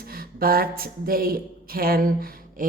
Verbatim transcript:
but they can